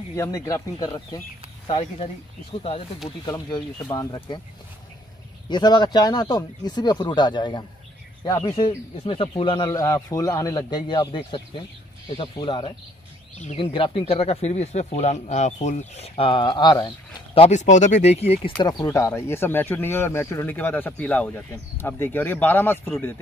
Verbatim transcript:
ये हमने ग्राफ्टिंग कर रखे हैं सारी की सारी, इसको कहा जाए तो बूटी कलम जो है इसे बांध रखे हैं। ये सब अगर चाहे ना तो इससे भी फ्रूट आ जाएगा। या अभी से इसमें सब फूल आना फूल आने लग गई है, आप देख सकते हैं ये सब फूल आ रहा है, लेकिन ग्राफ्टिंग कर रखा फिर भी इसमें फूल आ, फूल आ, आ रहा है। तो आप इस पौधे पे देखिए किस तरह फ्रूट आ रहा है। ये सब मैच्योर नहीं हो और मैच्योर होने के बाद ऐसा पीला हो जाते हैं। आप देखिए, और ये बारह मास फ्रूट देते हैं।